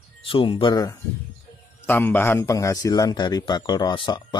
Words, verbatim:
sumber tambahan penghasilan dari bakul rosok.